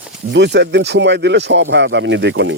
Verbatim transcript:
দুই চার দিন সময় দিলে সব হয়ে যাবে নি দেখনি।